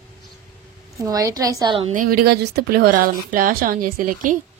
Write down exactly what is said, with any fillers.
ఇంకా white rice అలా ఉంది. విడిగా చూస్తే పులిహోర అలా ఫ్లాష్ ఆన్ చేసేలకి